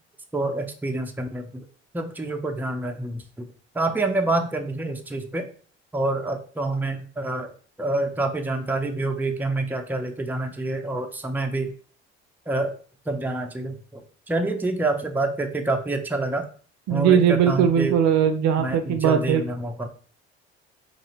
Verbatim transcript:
उसको एक्सपीरियंस करने की, सब चीज़ों को ध्यान में रखना चाहिए। काफ़ी हमने बात कर ली है इस चीज़ पे, और अब तो हमें काफ़ी जानकारी भी होगी कि हमें क्या क्या लेके जाना चाहिए, और समय भी अ, तब जाना चाहिए। तो चलिए ठीक है, आपसे बात करके काफ़ी अच्छा लगा। मैं जी उम्मीद जी करता बिल्कुल हूँ कि बिल्कुल, जहाँ मैं तक की बात जल्दी है। में मौका